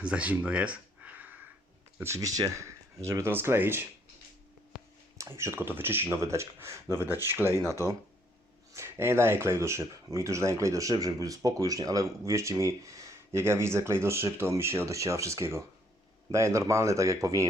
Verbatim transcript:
Za zimno jest. Oczywiście, żeby to rozkleić i w środku to wyczyścić, no wydać, no wydać klej na to. Ja nie daję kleju do szyb. Mi tu już daję klej do szyb, żeby był spokój już nie, ale wierzcie mi, jak ja widzę klej do szyb, to mi się odechciała wszystkiego. Daję normalny, tak jak powinien.